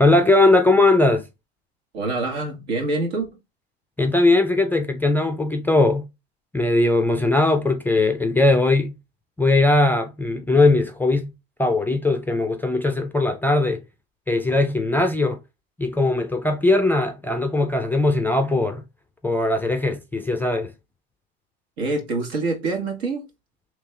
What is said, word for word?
Hola, ¿qué onda? ¿Cómo andas? Hola, hola, bien, bien, ¿y tú? Bien, también, fíjate que aquí andaba un poquito medio emocionado porque el día de hoy voy a ir a mm, uno de mis hobbies favoritos que me gusta mucho hacer por la tarde, que es ir al gimnasio. Y como me toca pierna, ando como que bastante emocionado por, por hacer ejercicio, ¿sabes? Eh, ¿te gusta el día de pierna a ti?